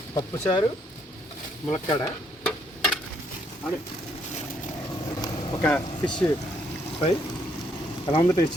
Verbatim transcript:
పప్పుచారు, ములక్కాడ అని ఒక ఫిష్ ఫ్రై. ఎలా ఉంది టేస్ట్?